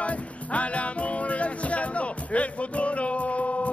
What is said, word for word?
Al amor ensayando el futuro.